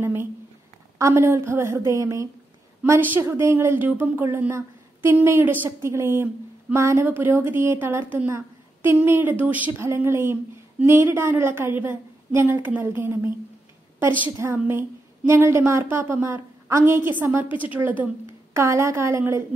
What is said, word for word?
അമലോത്ഭവ ഹൃദയമേ, മനുഷ്യഹൃദയങ്ങളിൽ രൂപം കൊള്ളുന്ന തിന്മയുടെ ശക്തികളെയും മാനവ പുരോഗതിയെ തളർത്തുന്ന തിന്മയുടെ ദൂഷ്യഫലങ്ങളെയും നേരിടാനുള്ള കഴിവ് ഞങ്ങൾക്ക് നൽകണമേ. പരിശുദ്ധ അമ്മേ, ഞങ്ങളുടെ മാർപ്പാപ്പമാർ അങ്ങേക്ക് സമർപ്പിച്ചിട്ടുള്ളതും കാലാകാലങ്ങളിൽ